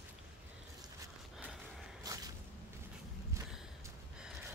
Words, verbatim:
(no speech)